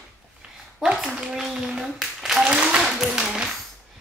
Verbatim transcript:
What's green? I don't know what green is.